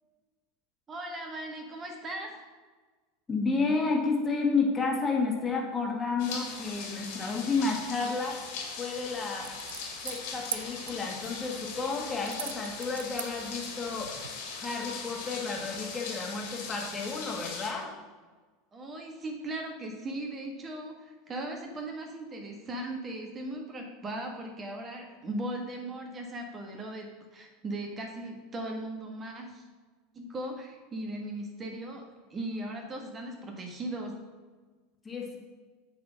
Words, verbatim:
Hola, Vane, ¿cómo estás? Bien, aquí estoy en mi casa y me estoy acordando que nuestra última charla fue de la sexta película, entonces supongo que a estas alturas ya habrás visto Harry Potter, las Reliquias de la Muerte parte uno, ¿verdad? Hoy sí, claro que sí. De hecho, cada vez se pone más interesante. Estoy muy preocupada porque ahora Voldemort ya se apoderó de, de casi todo el mundo mágico y del ministerio y ahora todos están desprotegidos. Sí, es